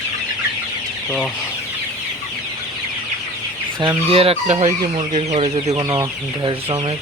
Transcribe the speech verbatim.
তো ফ্যান দিয়ে রাখলে হয় কি মুরগির ঘরে যদি কোনো গ্যাস জমে